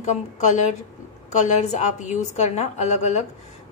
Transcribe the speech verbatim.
कम colour colours आप use करना अलग अलग